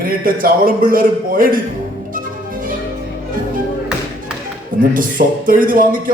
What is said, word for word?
ചവളം പിള്ളേരും പോയടി എന്നിട്ട് സ്വത്ത് എഴുതി വാങ്ങിക്കാൻ